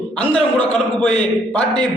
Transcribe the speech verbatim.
అందరం కూడా కలుపుకుపోయి పార్టీ